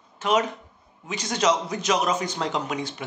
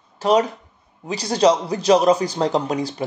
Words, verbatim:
Third, which is a ge- which geography is my company is present?